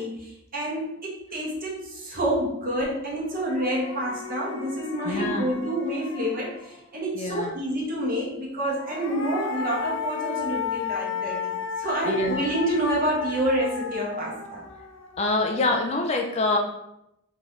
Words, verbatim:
and it tasted so good, and it's a red pasta. This is my Yeah. go-to way flavored, and it's so Yeah. easy to make because I know a lot of pots also don't get that dirty. So I'm Yeah. willing to know about your recipe of pasta. Uh, yeah, you know, like uh,